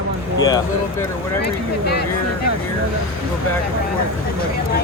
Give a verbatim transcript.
Yeah. A little bit or whatever you can go here, here, go back and forth.